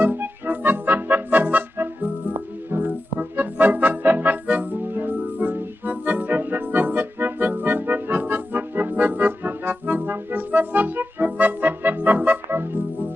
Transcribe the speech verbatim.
(no speech)